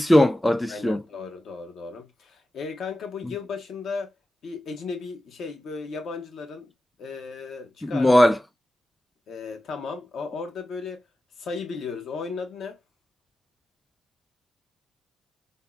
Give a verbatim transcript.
Adisyon, adisyon. Aynen, doğru, doğru, doğru. Eee, kanka bu Hı. yılbaşında bir ecnebi şey, böyle yabancıların, eee, çıkardığı Noel. Eee, tamam. O orada böyle sayı biliyoruz. O oyunun adı ne?